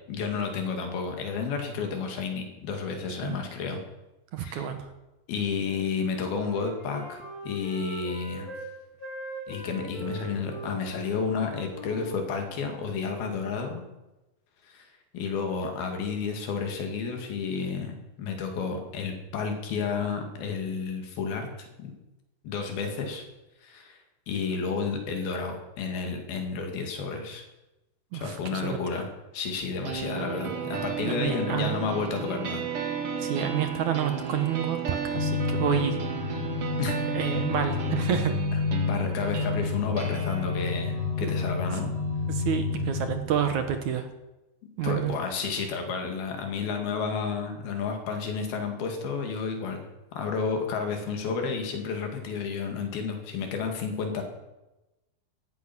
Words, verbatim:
Yo no lo tengo tampoco. El Rengar sí que lo tengo Shiny dos veces además, creo. Uf, qué bueno. Y me tocó un Gold Pack y... ¿Y que me, y que me salió? Ah, me salió una, eh, creo que fue Palkia o Dialga dorado. Y luego abrí diez sobres seguidos y me tocó el Palkia, el Full Art, dos veces. Y luego el, el dorado en, el, en los diez sobres. O sea, Uf, fue una locura. Sí, sí, demasiada, la verdad. A partir de ahí ya, ya no me ha vuelto a tocar nada. Sí, a mí hasta ahora no me tocó ningún Gold Pack, así que voy eh, mal. Para cada vez que abrís uno vas rezando que, que te salga, ¿no? Sí, y que salen todos repetidos. Pues, buah, sí, sí, tal cual. La, a mí la nueva, la nueva expansión esta que han puesto, yo igual. Abro cada vez un sobre y siempre he repetido. Yo no entiendo. Si me quedan cincuenta